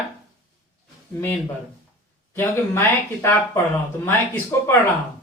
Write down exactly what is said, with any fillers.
main verb, क्योंकि मैं किताब पढ़ रहा हूं, तो मैं किसको पढ़ रहा हूं,